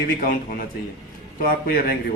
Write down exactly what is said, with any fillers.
भी काउंट होना चाहिए, तो आपको ये रैंक